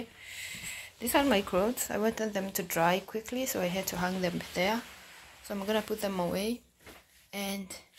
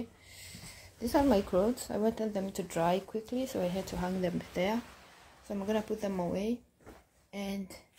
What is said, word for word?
These are my clothes. I wanted them to dry quickly, so I had to hang them there. So I'm gonna put them away, and